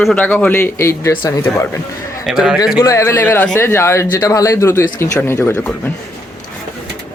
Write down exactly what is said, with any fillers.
পনেরোশো টাকা হলে এই ড্রেসটা নিতে পারবেন। তো ড্রেসগুলো অ্যাভেলেবেল আছে, যার যেটা ভালো লাগে দ্রুত স্ক্রিনশট নিয়ে যোগাযোগ করবেন।